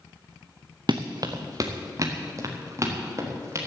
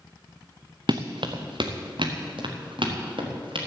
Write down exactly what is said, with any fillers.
(no speech)